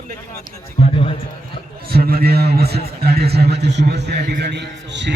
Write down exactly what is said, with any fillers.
मान्यवर सन्माननीय वसंत तांडे साहेबांच्या शुभ हस्ते या ठिकाणी